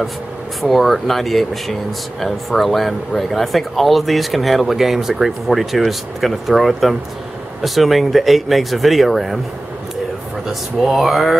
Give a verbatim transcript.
for ninety-eight machines and for a LAN rig, and I think all of these can handle the games that Grateful forty-two is going to throw at them, assuming the eight megs of video RAM. Live for the sword.